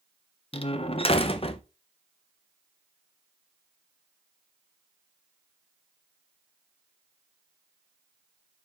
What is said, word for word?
(no speech)